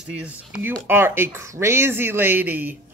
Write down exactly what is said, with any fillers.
These, you are a crazy lady.